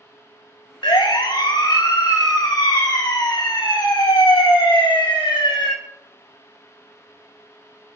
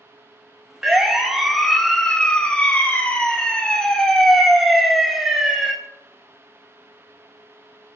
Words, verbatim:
(no speech)